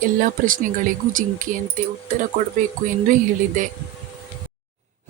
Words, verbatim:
ಎಲ್ಲ ಪ್ರಶ್ನೆಗಳಿಗೂ ಜಿಂಕೆಯಂತೆ ಉತ್ತರ ಕೊಡಬೇಕು ಎಂದು ಹೇಳಿದೆ.